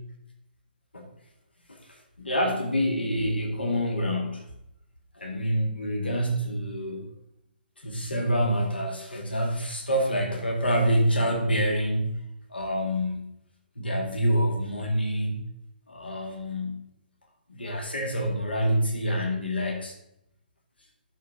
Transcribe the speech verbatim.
There has to be a, a common ground. I mean, with regards to to several matters. For example, stuff like uh, probably childbearing, um, their view of money, um, their sense of morality and the likes.